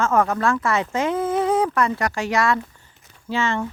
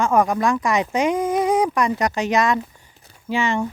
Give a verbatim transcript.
มาออกกำลังกายเต็มปั่นจักรยานย่าง